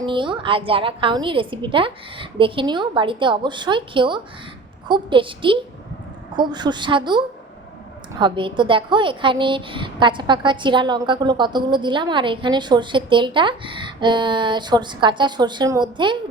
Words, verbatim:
নিও, আর যারা খাওনি রেসিপিটা দেখে নিও, বাড়িতে অবশ্যই খেও, খুব টেস্টি, খুব সুস্বাদু হবে। তো দেখো এখানে কাঁচা পাকা চিরা লঙ্কাগুলো কতগুলো দিলাম, আর এখানে সর্ষের তেলটা সর্ষে কাঁচা সর্ষের মধ্যে